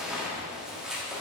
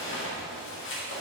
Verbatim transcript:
(no speech)